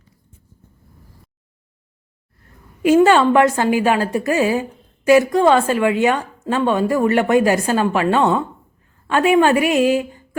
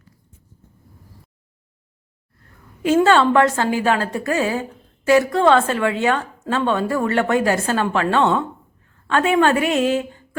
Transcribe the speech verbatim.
இந்த அம்பாள் சன்னிதானத்துக்கு தெற்கு வாசல் வழியாக நம்ம வந்து உள்ளே போய் தரிசனம் பண்ணோம். அதே மாதிரி